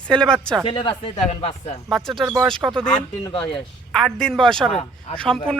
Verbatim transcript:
ছেলে বাচ্চা ছেলে বাচ্চা দেখেন বাচ্চা বাচ্চাটার বয়স কত দিন? আট দিন বয়স। আট দিন বয়স হবে। সম্পূর্ণ